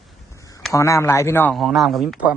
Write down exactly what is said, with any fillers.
ห้องน้ำหลายพี่น้องห้องน้ำกับ